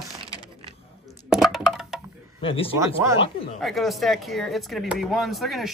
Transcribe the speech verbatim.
Man, these things blocking though. All right, go to stack here. It's going to be B ones. They're going to